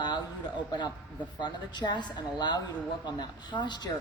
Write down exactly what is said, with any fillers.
allow you to open up the front of the chest and allow you to work on that posture